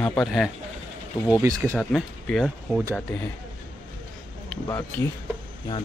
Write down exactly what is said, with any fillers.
यहाँ पर है तो वो भी इसके साथ में पेयर हो जाते हैं। बाकी